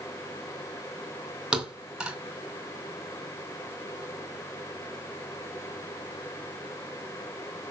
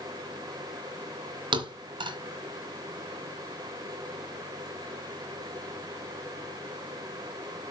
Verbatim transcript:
(no speech)